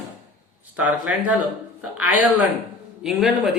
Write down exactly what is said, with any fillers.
Scotland झालं तर Ireland इंग्लंडमध्ये